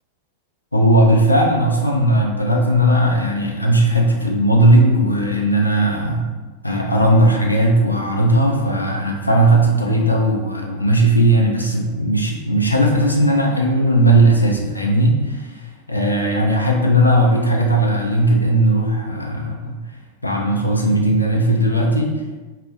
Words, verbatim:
هو بالفعل انا اصلا بدات ان انا يعني امشي في حته الموديلنج، وان انا آه، ارندر حاجات واعرضها. فانا فعلا خدت الطريق ده و- وماشي فيه يعني، بس مش مش هدف اساسي ان انا اجيب منه المال الاساسي، فاهمني؟ آه، يعني احب ان انا اوريك حاجات على لينكد ان. نروح آه، بعد ما نخلص الميتنج ده نقفل دلوقتي.